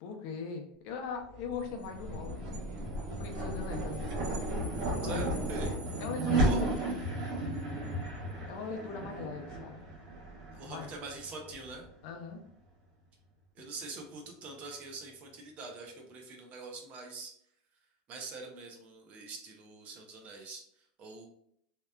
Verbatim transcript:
Por quê? Eu, eu gostei mais do LoL. Por que você não lembra? Sério? Por quê? É uma leitura, é uma leitura mais leve, sabe? O Hobbit é mais infantil, né? Aham. Uhum. Eu não sei se eu curto tanto assim essa infantilidade. Eu acho que eu prefiro um negócio mais, mais sério mesmo, estilo Senhor dos Anéis. Ou